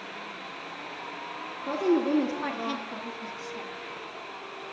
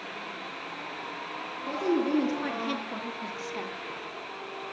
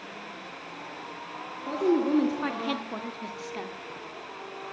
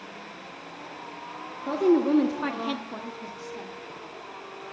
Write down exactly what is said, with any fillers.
Holding the Women's Party headquarters was discovered.